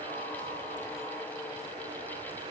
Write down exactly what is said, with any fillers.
(no speech)